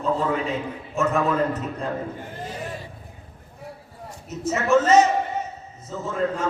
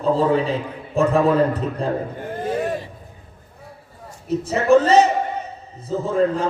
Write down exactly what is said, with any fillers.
খবরই নেই। কথা বলেন ঠিক না? ইচ্ছা করলে জোহরের নাম